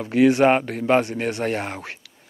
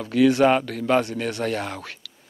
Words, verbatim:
bwiza duhimbaze neza yawe